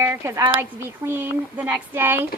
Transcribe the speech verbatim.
because I like to be clean the next day.